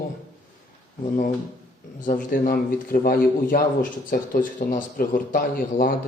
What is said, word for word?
Воно завжди нам відкриває уяву, що це хтось, хто нас пригортає, гладить.